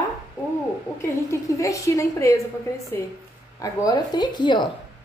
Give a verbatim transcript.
o, o que a gente tem que investir na empresa para crescer. Agora tem aqui, ó,